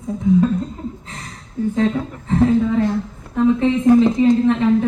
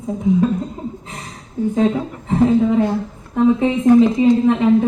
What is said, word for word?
തീർച്ചയായിട്ടും എന്താ പറയുക, നമുക്ക് ഈ സിനിമയ്ക്ക് വേണ്ടി രണ്ട്